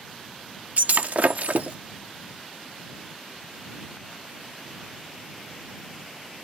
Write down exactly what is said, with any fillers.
(no speech)